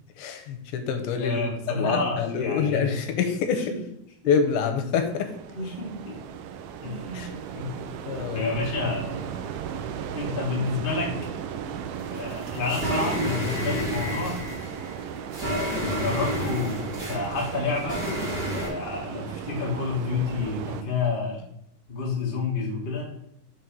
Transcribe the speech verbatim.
مش انت بتقولي آه، العيال بصراحة قالوا مش يعني عارف ايه يبلع بقى. يا اه باشا، انت بالنسبة لك آه، لا صراحة بالنسبة لي الموضوع آه، جربته حتى لعبة آه، لو تفتكر كول اوف ديوتي كان فيها جزء زومبيز وكده.